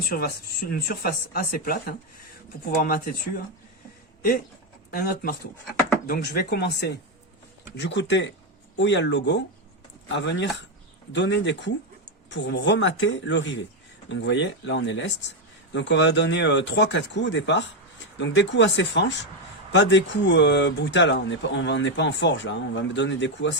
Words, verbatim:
surface, une surface assez plate hein, pour pouvoir mater dessus. Hein, et un autre marteau. Donc je vais commencer du côté où il y a le logo à venir donner des coups pour remater le rivet. Donc vous voyez, là on est lest. Donc on va donner euh, trois quatre coups au départ. Donc des coups assez franches, pas des coups euh, brutaux, hein. on n'est pas, on n'est pas en forge là, hein. On va me donner des coups assez